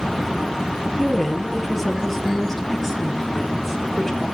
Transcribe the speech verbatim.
Herein it resembles the most excellent plants which